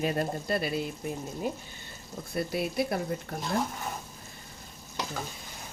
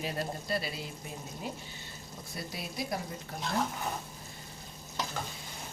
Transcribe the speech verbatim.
లేదని చెప్తే రెడీ అయిపోయింది. ఒకసారి అయితే కలిపెట్టుకుందాం.